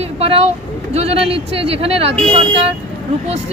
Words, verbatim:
পাড়াও যোজনা নিচ্ছে, যেখানে রাজ্য সরকার রূপশ্রী